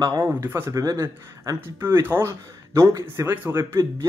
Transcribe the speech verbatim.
marrant, ou des fois ça peut même être un petit peu étrange. Donc c'est vrai que ça aurait pu être bien